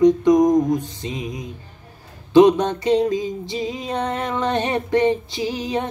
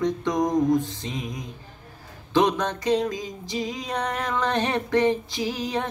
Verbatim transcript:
apertou sim. Todo aquele dia ela repetia